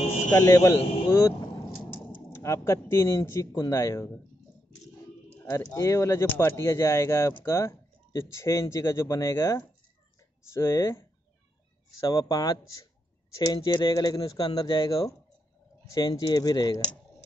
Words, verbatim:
इसका लेवल वो आपका तीन इंची कुंदाई होगा, और ये वाला जो पाटिया जाएगा आपका जो छः इंची का जो बनेगा सो ये सवा पाँच छः इंची रहेगा, लेकिन उसका अंदर जाएगा वो छः इंची ये भी रहेगा।